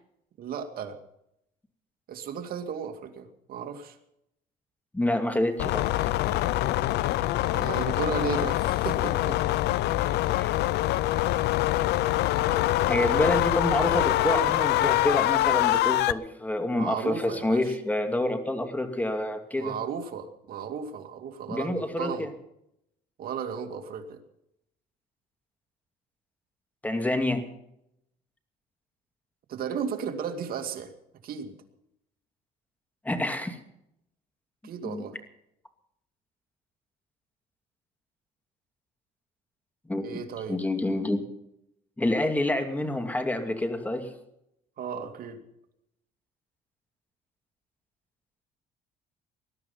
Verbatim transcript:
لا، السودان خدت أمم أفريقيا، ما أعرفش. لا، ما خدتش. يعني بتقول عليه. هي البلد دي كانت معروفة بطلوع أمم فيها فرق مثلا بتوصل في أمم أفريقيا، في معروفة يا اسمه إيه، باشا. في دوري أبطال أفريقيا كده. معروفة معروفة معروفة، بلد جنوب محترمة. أفريقيا. ولا جنوب أفريقيا. تنزانيا. أنت تقريبا فاكر البلد دي في آسيا أكيد. أكيد والله. إيه طيب. الأهلي لعب منهم حاجة قبل كده طيب؟ اه اكيد.